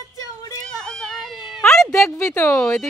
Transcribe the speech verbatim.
আরে দেখবি তো এদিকে